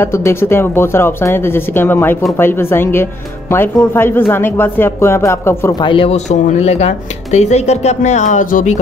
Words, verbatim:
तो देख सकते हैं बहुत सारा ऑप्शन है। तो जैसे कि हमें माई प्रोफाइल पे जाएंगे, माई प्रोफाइल पे जाने के बाद से आपको यहाँ पे आपका प्रोफाइल है वो शो होने लगा। तो ऐसा ही करके अपने जो भी